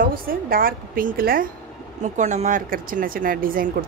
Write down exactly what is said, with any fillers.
blouse dark பிங்க்கில் முக்கோணமாக இருக்கிற சின்ன சின்ன டிசைன் கொடுத்து